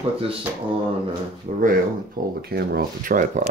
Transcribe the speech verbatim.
Put this on uh, the rail and pull the camera off the tripod.